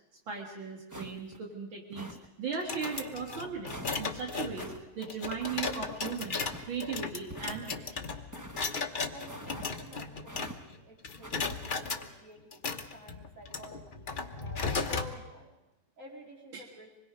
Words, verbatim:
spices, grains, cooking techniques, they are shared across continents in such a way that remind you of human creativity and connection. It's like creating science, psychology. Uh, so every dish is a